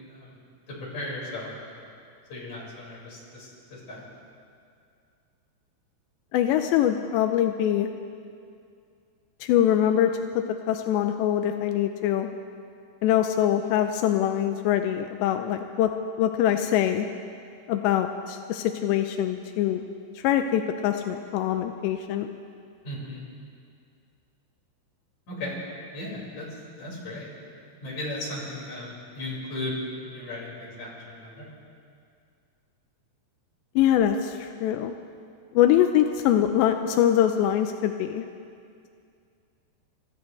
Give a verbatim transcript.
um, to prepare yourself so you're not so nervous this this time? I guess it would probably be to remember to put the customer on hold if I need to, and also have some lines ready about like what what could I say about the situation to try to keep the customer calm and patient. Mhm. Okay. Yeah, that's that's great. Maybe that's something, um, you include when you're writing things down to remember. Yeah, that's true. What do you think some li- some of those lines could be?